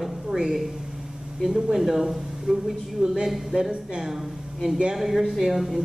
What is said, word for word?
thread in the window through which you will let, let us down, and gather yourselves into